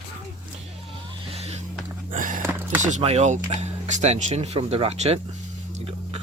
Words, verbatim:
This is my old extension from the ratchet. You got